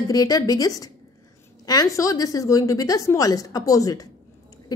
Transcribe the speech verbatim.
greater, biggest, and so this is going to be the smallest, opposite.